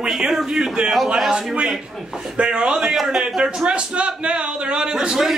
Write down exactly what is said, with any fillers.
We interviewed them oh, last God, week. They are on the internet. They're dressed up now. They're not in the studio.